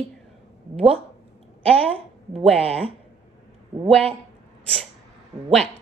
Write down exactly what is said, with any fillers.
w, e, where, wet, wet.